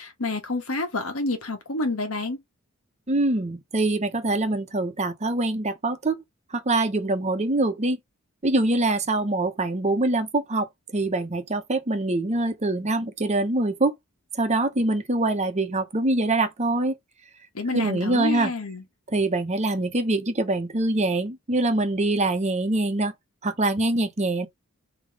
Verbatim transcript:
mà không phá vỡ cái nhịp học của mình vậy bạn? Ừm, thì bạn có thể là mình thử tạo thói quen đặt báo thức hoặc là dùng đồng hồ đếm ngược đi. Ví dụ như là sau mỗi khoảng bốn mươi lăm phút học thì bạn hãy cho phép mình nghỉ ngơi từ năm cho đến mười phút. Sau đó thì mình cứ quay lại việc học đúng như giờ đã đặt thôi. Để mình Khi mà làm nghỉ thử ngơi ha, nha. thì bạn hãy làm những cái việc giúp cho bạn thư giãn như là mình đi lại nhẹ nhàng nè, hoặc là nghe nhạc nhẹ.